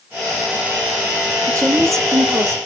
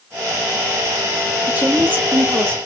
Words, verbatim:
James Winters